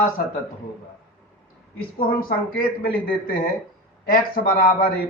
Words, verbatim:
असतत होगा। इसको हम संकेत में लिख देते हैं, x बराबर ए